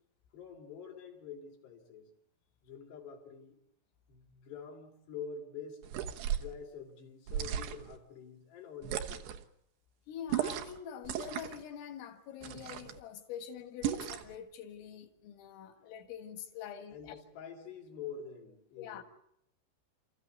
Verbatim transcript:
from more than twenty spices. Zulka bakri, gram flour based dry sabji served with bhakris and onions. Yeah, I think uh, Vidarbha region and Nagpur area is uh, special ingredients of red chili, mm, uh, lentils, like, And the and spicy is more than yeah, enough.